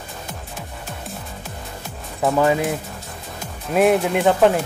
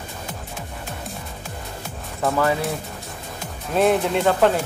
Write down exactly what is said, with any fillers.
Sama ini. Ini jenis apa nih?